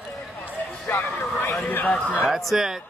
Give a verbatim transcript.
That's it.